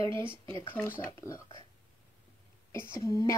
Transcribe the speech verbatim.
There it is in a close-up look. It smells